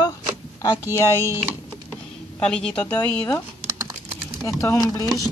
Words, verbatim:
Aquí hay palillitos de oído. Esto es un blush